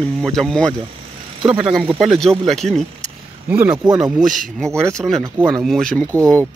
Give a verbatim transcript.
mmoja mmoja. Tunapata mko pale job lakini mtu anakuwa na moshi. Mko restaurant anakuwa na moshi. Mko